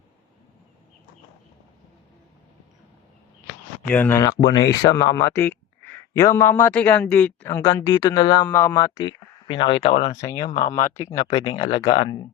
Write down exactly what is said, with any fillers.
Yan, nanakbo na isa mga kamatik. Yung mga kamatik, hanggang dito na lang mga kamatik. Pinakita ko lang sa inyo mga kamatik na pwedeng alagaan